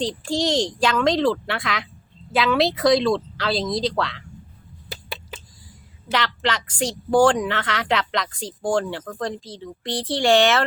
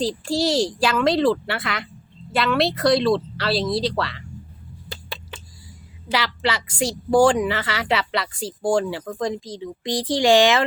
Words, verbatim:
สิบที่ยังไม่หลุดนะคะยังไม่เคยหลุดเอาอย่างนี้ดีกว่าดับหลักสิบบนนะคะดับหลักสิบบนเนี่ยเพื่อนๆพี่ดูปีที่แล้ว